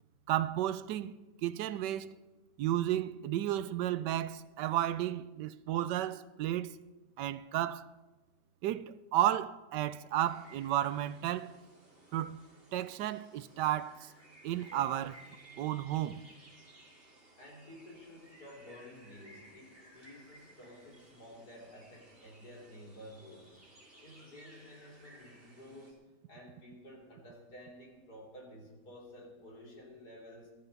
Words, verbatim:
composting kitchen waste, using reusable bags, avoiding disposals, plates, and cups. It all adds up. Environmental protection starts in our own home. And people should stop burning waste. It releases toxic smoke that affects entire neighborhoods. If waste management improves and people understanding proper disposal, pollution levels